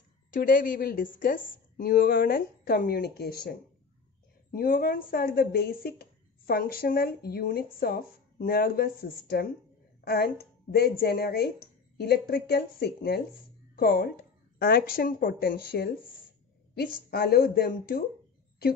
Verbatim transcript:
Today we will discuss neuronal communication. Neurons are the basic functional units of nervous system and they generate electrical signals called action potentials which allow them to